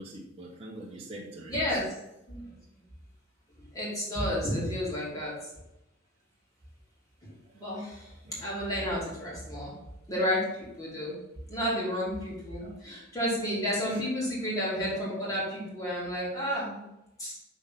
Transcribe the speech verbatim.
See, but thank God you said it already. So Yes, it does. It feels like that. Well, I will learn how to trust more. The right people, though, not the wrong people. Trust me, there's some people secret I've heard from other people where I'm like, ah,